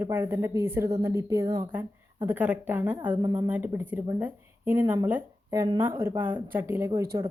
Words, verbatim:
ഒരു പഴത്തിൻ്റെ piece എടുത്തൊന്ന് dip ചെയ്ത് നോക്കാൻ. അത് കറക്റ്റാണ്, അത് നന്നായിട്ട് പിടിച്ചിരിപ്പുണ്ട്. ഇനി നമ്മൾ എണ്ണ ഒരു ചട്ടിയിലേക്ക് ഒഴിച്ചു കൊടുക്കാം.